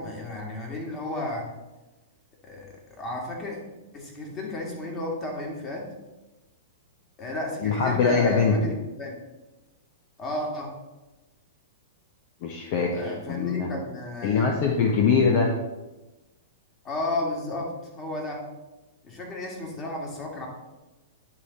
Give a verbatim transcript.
يعني ما بين اللي هو آه، على فاكر السكرتير كان اسمه ايه اللي هو بتاع بيومي فؤاد. آه لا سكرتير محب ليلى آه، ماجد بنت. الكدواني. اه اه. مش فاكر آه، فاهمني مين ده. كان اللي اه. مثل في الكبير ده. آه، بالظبط هو ده. مش فاكر اسمه الصراحة بس هو كان